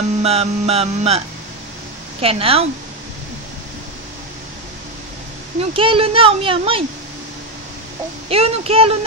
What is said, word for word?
ma, ma, ma. Quer não? Não quero não, minha mãe. Eu não quero não.